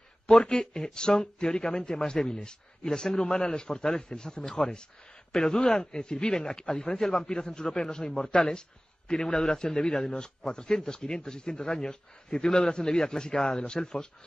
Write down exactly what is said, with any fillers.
porque eh, son teóricamente más débiles y la sangre humana les fortalece, les hace mejores. Pero duran, es decir, viven, a, a diferencia del vampiro centroeuropeo, no son inmortales, tienen una duración de vida de unos cuatrocientos, quinientos, seiscientos años, que tiene una duración de vida clásica de los elfos,